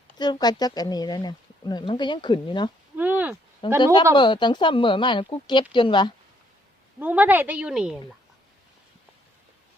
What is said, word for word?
จะกัดจักอันนี้แล้วเนี่ยหน่อยมันก็ยังขึ้นอยู่เนาะอืมตั้งแต่ซ้ำเบอร์ตั้งซ้ำเบอร์มาเนี่ยกูเก็บจนวะหนูมาได้แต่อยู่นี่ล่ะ